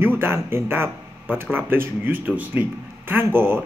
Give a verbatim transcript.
knew that in that particular place you used to sleep. Thank God